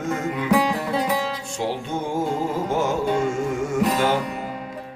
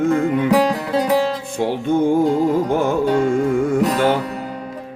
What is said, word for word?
soldu bağımda.